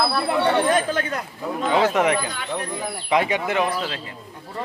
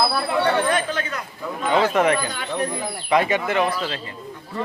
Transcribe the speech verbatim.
অবস্থা দেখেন, পাইকারদের অবস্থা দেখেন।